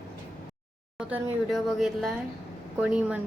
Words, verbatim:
तर मी व्हिडिओ बघितला आहे कोणी म्हण